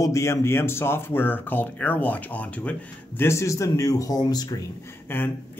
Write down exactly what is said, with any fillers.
the M D M software called AirWatch onto it. This is the new home screen, and